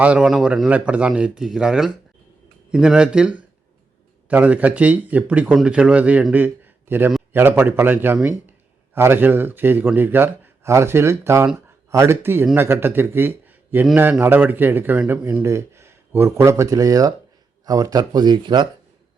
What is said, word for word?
ஆதரவான ஒரு நிலைப்பாடு தான் ஏற்றிருக்கிறார்கள். இந்த நேரத்தில் தனது கட்சியை எப்படி கொண்டு செல்வது என்று தெரியாமல் எடப்பாடி பழனிசாமி அரசியல் செய்து கொண்டிருக்கிறார். அரசியலில் தான் அடுத்து என்ன கட்டத்திற்கு என்ன நடவடிக்கை எடுக்க வேண்டும் என்று ஒரு குழப்பத்திலேயே தான் அவர் தற்போது இருக்கிறார்.